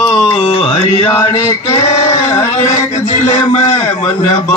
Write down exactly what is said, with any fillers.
हरियाणा के हर एक जिले में मन